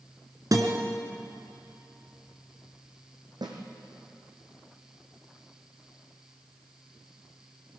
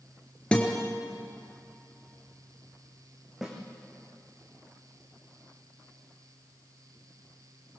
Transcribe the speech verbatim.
(no speech)